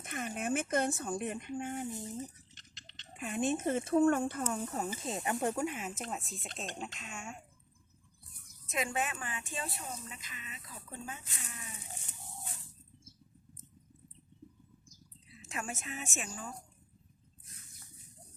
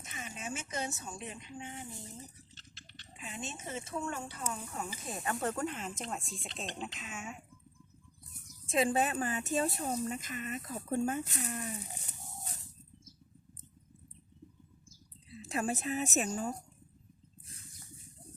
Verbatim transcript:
ค่ะแล้วไม่เกินสองเดือนข้างหน้านี้ค่ะนี่คือทุ่งลงทองของเขตอำเภอคุนหารจังหวัดศรีสะเกษนะคะเชิญแวะมาเที่ยวชมนะคะขอบคุณมากค่ะธรรมชาติเสียงนก